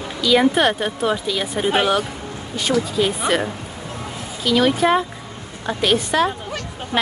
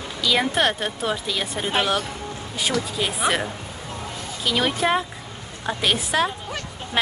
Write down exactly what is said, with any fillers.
Ilyen töltött tortillaszerű dolog, és úgy készül. Kinyújtják a tésztát,